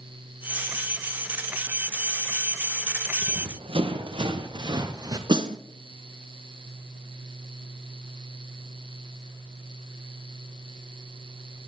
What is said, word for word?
(no speech)